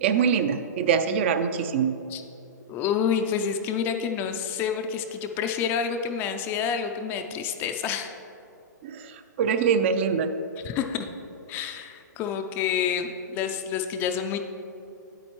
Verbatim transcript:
Es muy linda y te hace llorar muchísimo. Uy, pues es que mira que no sé, porque es que yo prefiero algo que me dé ansiedad, algo que me dé tristeza. Pero es linda, es linda. Como que las, las que ya son muy